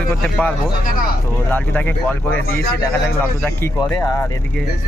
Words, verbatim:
করতে পারবো। তো লালটুদাকে কল করে দিয়েছি, দেখা যাক লালটুদা কি করে। আর এদিকে